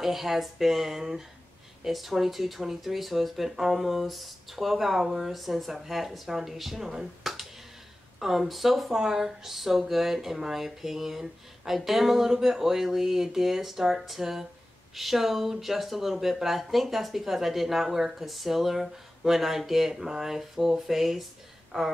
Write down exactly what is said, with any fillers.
It has been, it's twenty-two twenty-three, so it's been almost twelve hours since I've had this foundation on. Um, so far, so good in my opinion. I am a little bit oily. It did start to show just a little bit, but I think that's because I did not wear concealer when I did my full face. Um,